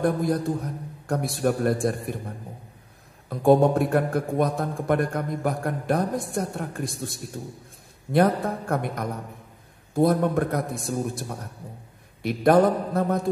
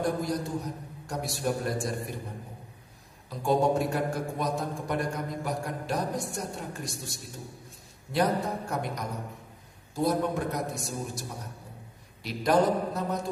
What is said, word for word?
Padamu ya Tuhan, kami sudah belajar firman-Mu. Engkau memberikan kekuatan kepada kami, bahkan damai sejahtera Kristus itu nyata kami alami. Tuhan memberkati seluruh jemaat-Mu. Di dalam nama Tuhan